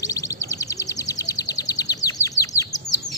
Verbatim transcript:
(no speech)